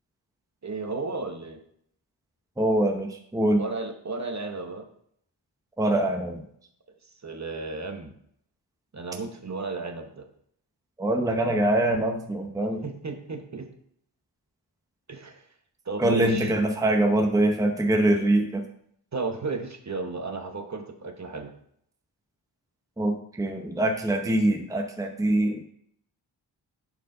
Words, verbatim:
ايه هو ولا ايه؟ هو يا باشا قول. ورق ال- ورق العنب ها؟ ورق عنب. السلام. انا اموت في الورق العنب ده. اقول لك انا جعان اصلا فاهم. طب قول لي انت ماشي. كده في حاجه برضه ايه فاهم تجري الريق كده. طب ماشي يلا انا فكرت في اكل حلو. اوكي الاكله دي الاكله دي